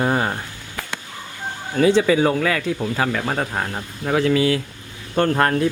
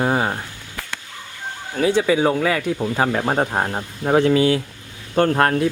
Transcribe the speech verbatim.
อ่าอันนี้จะเป็นโรงแรกที่ผมทำแบบมาตรฐานครับแล้วก็จะมีต้นพันธุ์ที่